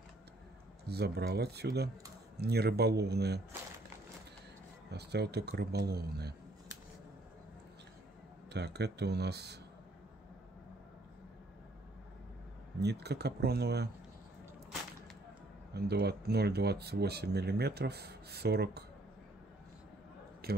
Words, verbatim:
Забрал отсюда не рыболовные. Оставил только рыболовные. Так, это у нас нитка капроновая. ноль двадцать восемь миллиметров, сорок